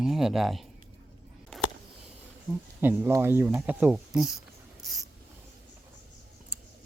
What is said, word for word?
นี่ก็ได้เห็นรอยอยู่นะกระสุกนี่